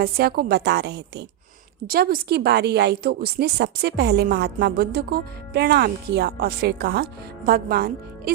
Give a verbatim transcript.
समस्या को बता रहे थे। जब उसकी बारी आई तो उसने सबसे पहले महात्मा बुद्ध को प्रणाम किया और फिर कहा, भगवान